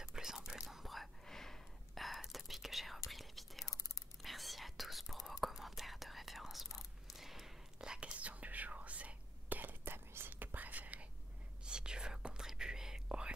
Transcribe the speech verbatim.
de plus en plus nombreux euh, depuis que j'ai repris les vidéos. Merci à tous pour vos commentaires de référencement. La question du jour, c'est quelle est ta musique préférée? Si tu veux contribuer au référencement